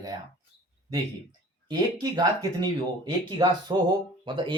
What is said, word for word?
गया। देखिए एक की घात कितनी भी हो, एक की घात सौ हो मतलब एक